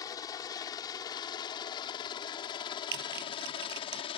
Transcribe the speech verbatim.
(no speech)